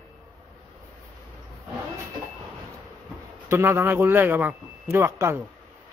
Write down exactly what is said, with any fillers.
Tornata a una collega, ma io a caso.